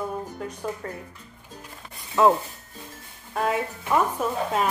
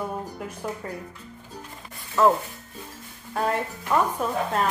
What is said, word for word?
So they're so pretty. Oh, I also found